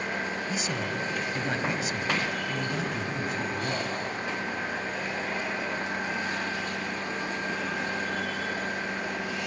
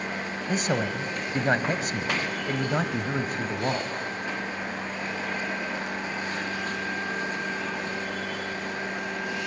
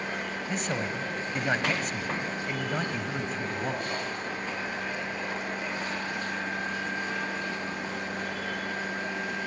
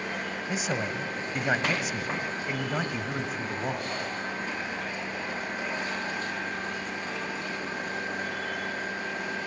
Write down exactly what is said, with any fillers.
This, however, did not get smoked. It was likely run through the wall.